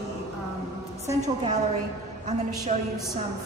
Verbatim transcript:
um, central gallery, I'm going to show you some